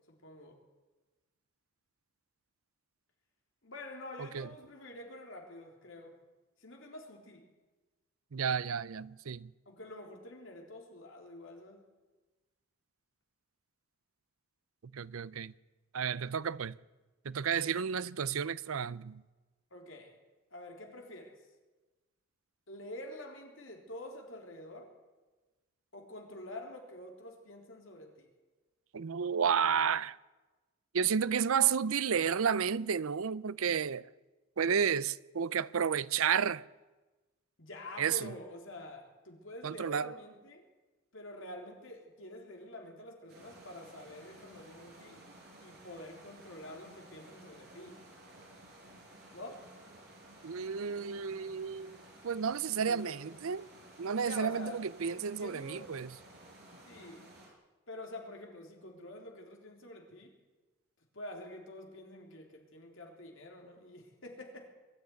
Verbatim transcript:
supongo. Bueno, no, yo okay. entonces preferiría correr rápido, creo. Siento que es más útil. Ya, ya, ya, sí. Aunque a lo mejor terminaré todo sudado igual, ¿sabes? Ok, ok, ok. A ver, te toca pues. Te toca decir una situación extravagante. Ok, a ver, ¿qué prefieres? ¿Leer la mente de todos a tu alrededor o controlar lo que otros piensan sobre ti? ¡Guau! Yo siento que es más útil leer la mente, ¿no? Porque puedes como que aprovechar Ya, eso, pero, o sea, tú puedes leer la controlar. mente, pero realmente quieres leer la mente a las personas para saber información de ti y poder controlar lo que piensan sobre ti, ¿no? Mm, pues no necesariamente. No O sea, o necesariamente lo que sea, piensen sobre mí, entiendo, pues. sí, pero, o sea, por ejemplo, si controlas lo que otros piensan sobre ti, pues puede hacer que todos piensen que, que tienen que darte dinero, ¿no? Y